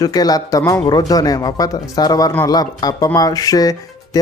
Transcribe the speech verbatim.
ચૂકેલા તમામ વૃદ્ધોને મફત સારવારનો લાભ આપવામાં આવશે.